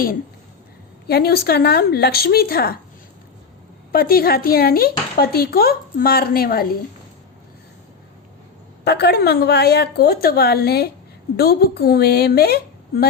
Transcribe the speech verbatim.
यानी उसका नाम लक्ष्मी था। पतिघाती यानी पति को मारने वाली। पकड़ मंगवाया कोतवाल ने, डूब कुएं में